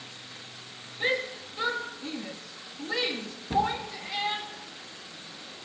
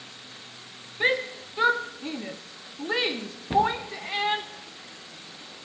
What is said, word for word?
Fifth, thirteenth leads point and